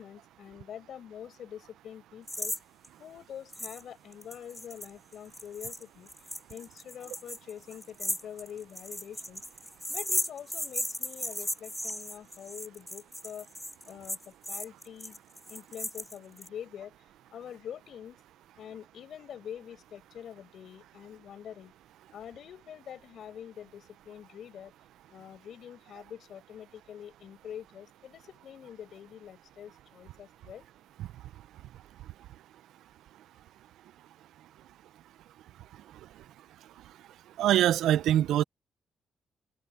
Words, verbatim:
performance, and that the most disciplined people who those have uh, embraced a lifelong curiosity instead of uh, chasing the temporary validations. But this also makes me uh, reflect on uh, how the book uh, uh, subtlety influences our behavior, our routines, and even the way we structure our day. I'm wondering, uh, do you feel that having the disciplined reader uh, reading habits automatically encourages the discipline in the daily lifestyle choice as well? Oh yes, I think those